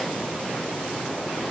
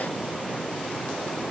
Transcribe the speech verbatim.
(no speech)